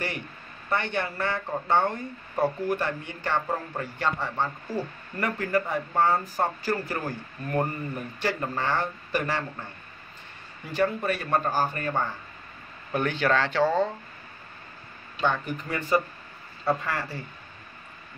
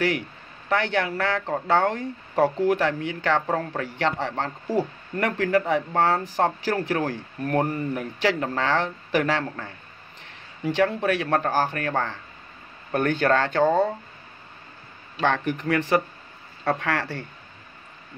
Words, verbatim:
ទេតែយ៉ាងណាក៏ដោយក៏គួរតែមានការប្រុងប្រយ័ត្នឲ្យបានខ្ពស់និងពិនិត្យឲ្យបានសពជ្រុងជ្រោយមុននឹងចេញដំណើរទៅណាមកណាអញ្ចឹងប្រិយមិត្តទាំងអស់គ្នាបាទប៉ូលីសចរាចរណ៍បាទគឺគ្មានសិទ្ធិអផាកទេ